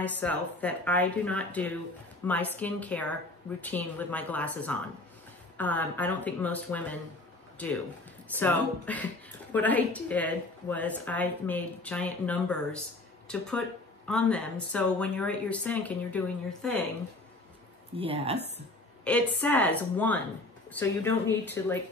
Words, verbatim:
myself that I do not do my skincare routine with my glasses on. Um, I don't think most women do. So mm-hmm. what I did was I made giant numbers to put on them. So when you're at your sink and you're doing your thing, yes, it says one. So you don't need to like